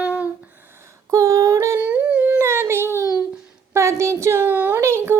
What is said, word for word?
కూడున్నది పతి చూడి